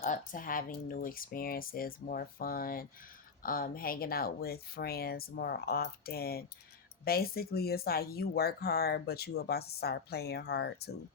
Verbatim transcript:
up to having new experiences, more fun, um, hanging out with friends more often. Basically, it's like you work hard, but you about to start playing hard too.